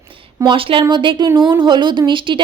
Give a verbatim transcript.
মশলার মধ্যে একটু নুন, হলুদ, মিষ্টিটা